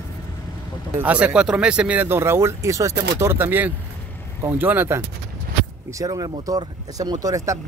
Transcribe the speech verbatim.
Hace cuatro meses, miren, don Raúl hizo este motor también con Jonathan. Hicieron el motor. Ese motor está